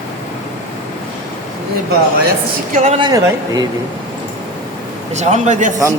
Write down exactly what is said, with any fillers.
বাবা এত শিক্ষা লাগবে না ভাই? শাওন ভাই দিয়ে